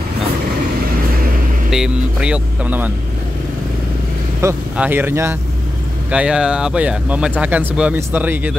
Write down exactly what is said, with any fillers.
Nah, tim Priuk teman-teman. Huh, akhirnya kayak apa ya, memecahkan sebuah misteri gitu.